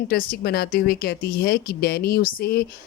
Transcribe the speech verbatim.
interesting बनाते हुए कहती है कि डैनी उसे